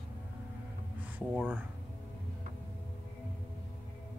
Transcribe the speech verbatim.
four,